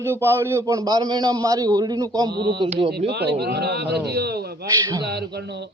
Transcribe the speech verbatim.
જો પાવળ્યો પણ બાર મહિના મારી ઓરડીનું કામ પૂરું કરી દો.